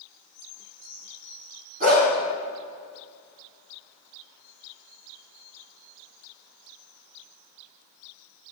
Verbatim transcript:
(no speech)